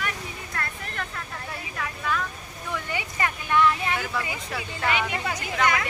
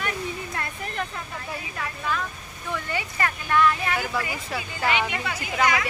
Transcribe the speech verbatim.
message असा तरी टाकला तो लेट टाकला आणि बघू शकता चित्रामध्ये